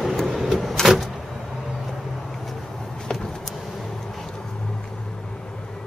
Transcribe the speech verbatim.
(no speech)